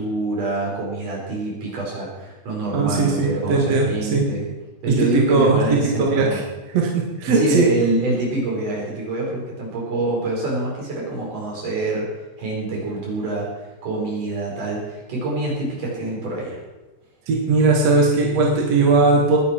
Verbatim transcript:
cultura, comida típica, o sea, lo Ah, sí, normal sí, de te entiendo, sí. Occidente. El Entonces yo digo que mi típico, el hermana en ese típico viaje. sentido, sí, Sí. el, el típico viaje, el típico viaje, porque tampoco, pues, o sea, nada más quisiera como conocer gente, cultura, comida, tal. ¿Qué comidas típicas tienen por allá? Sí, mira, sabes que igual te iba al